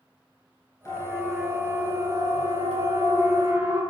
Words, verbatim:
(no speech)